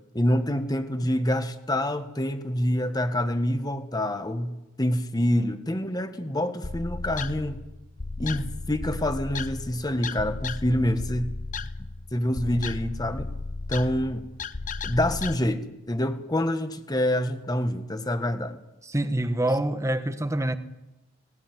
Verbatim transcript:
e não tem tempo de gastar o tempo de ir até a academia e voltar, ou tem filho. Tem mulher que bota o filho no carrinho e fica fazendo exercício ali, cara, por filho mesmo. Você, você vê os vídeos aí, sabe? Então, dá-se um jeito, entendeu? Quando a gente quer, a gente dá um jeito, essa é a verdade. Sim, igual é questão também, né?